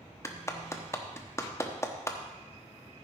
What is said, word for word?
(no speech)